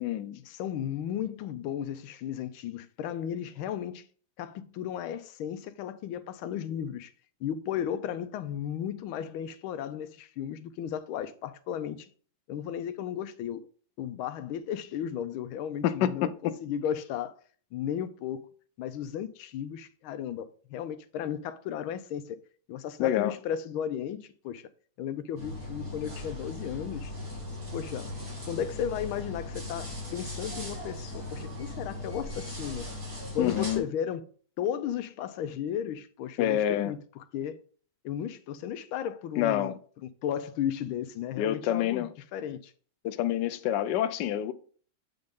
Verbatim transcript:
Hum. São muito bons esses filmes antigos. Para mim, eles realmente capturam a essência que ela queria passar nos livros. E o Poirot, para mim, está muito mais bem explorado nesses filmes do que nos atuais. Particularmente, eu não vou nem dizer que eu não gostei. Eu, eu barra detestei os novos. Eu realmente não consegui gostar nem um pouco. Mas os antigos, caramba, realmente, para mim, capturaram a essência. E o Assassinato no Expresso do Oriente, poxa, eu lembro que eu vi o filme quando eu tinha doze anos. Poxa, quando é que você vai imaginar que você está pensando em uma pessoa? Poxa, quem será que é o assassino? Quando uhum. você viram todos os passageiros, poxa, eu é... gostei muito, porque eu não, você não espera por um, não. por um plot twist desse, né? Realmente eu também é algo não. diferente. Eu também não esperava. Eu, assim, eu,